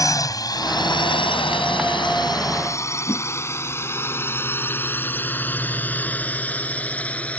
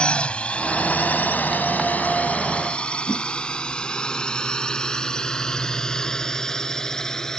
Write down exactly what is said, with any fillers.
(no speech)